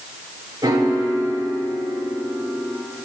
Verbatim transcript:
(no speech)